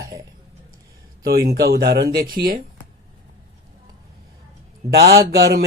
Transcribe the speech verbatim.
है। तो इनका उदाहरण देखिए। डाकघर में